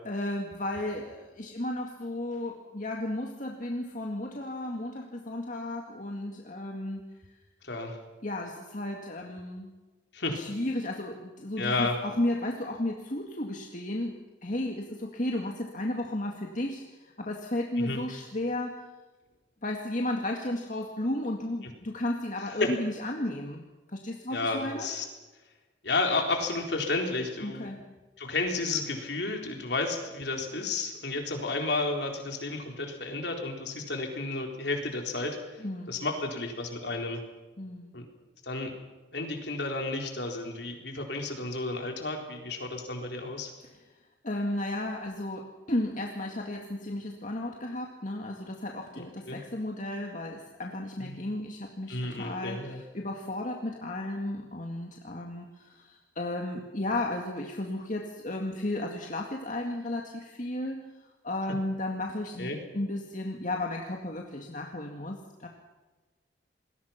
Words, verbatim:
Äh, weil ich immer noch so, ja, gemustert bin von Mutter, Montag bis Sonntag und, ähm, Klar. ja, es ist halt, ähm, schwierig, also, so dieses Ja. auch mir weißt du, auch mir zuzugestehen: „Hey, es ist okay, du hast jetzt eine Woche mal für dich“, aber es fällt mir so Mhm. schwer, weißt du, jemand reicht dir 'n Strauß Blumen und du du kannst ihn aber irgendwie nicht annehmen. Verstehst du, was ich Ja, meine? es ja, a absolut verständlich. Okay. Du du kennst dieses Gefühl, d du weißt, wie das ist und jetzt auf einmal hat sich das Leben komplett verändert und du siehst deine Kinder nur die Hälfte der Zeit. Mhm. Das macht natürlich was mit einem. Mhm. Und dann, wenn die Kinder dann nicht da sind, wie wie verbringst du dann so deinen Alltag? Wie wie schaut das dann bei dir aus? Ähm, na ja, also, erst mal, ich hatte jetzt 'n ziemliches Burnout gehabt, ne? Also, deshalb auch der das Okay. Wechselmodell, weil es einfach nicht mehr Mhm. ging. Ich habe mich Mhm, okay, total ja. überfordert mit allem und, ähm, ähm, ja, also, ich versuche jetzt, ähm, viel also, ich schlafe jetzt eigentlich relativ viel. Ähm, dann mache ich Okay. 'n 'n bisschen ja, weil mein Körper wirklich nachholen muss. Da